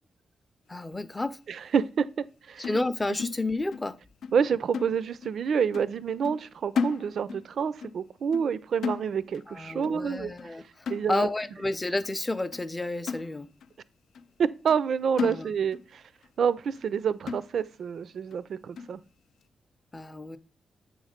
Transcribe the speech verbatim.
Ah ouais, grave. Sinon, on fait un juste milieu, quoi. Ouais, j'ai proposé le juste milieu, il m'a dit: «Mais non, tu te rends compte deux heures de train, c'est beaucoup, il pourrait m'arriver quelque Ah chose ouais. et il y Ah a» ouais, non mais c'est là, tu es sûr, tu as dit: «Allez, salut, hein». Ah mais non, là, Ah. j'ai là, en plus, c'est les hommes princesses, heu, je les appelle comme ça. Ah ouais.